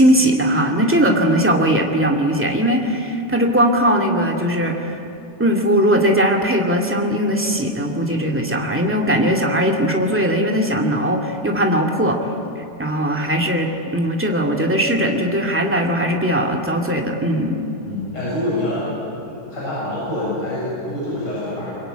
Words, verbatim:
清洗的哈，那这个可能效果也比较明显，因为它这光靠那个就是润肤，如果再加上配合相应的洗的，估计这个小孩，因为我感觉小孩也挺受罪的，因为他想挠又怕挠破，然后还是嗯，这个我觉得湿疹这对孩子来说还是比较遭罪的，嗯。嗯，但是如果你要他怕挠破，还不会这么教小孩。